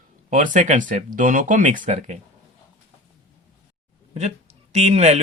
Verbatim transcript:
और second step दोनों को मिक्स करके मुझे तीन वैल्यू